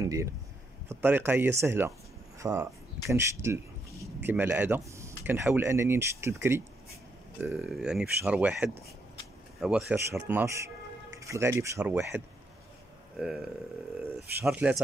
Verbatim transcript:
ندير فالطريقه هي سهله. فكنشتل كما العاده، كنحاول انني نشتل بكري، يعني في شهر واحد اواخر شهر اثناش، في الغالب في شهر واحد. في شهر ثلاثة